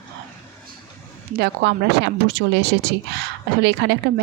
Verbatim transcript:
দেখো আমরা শ্যামপুর চলে এসেছি। আসলে এখানে একটা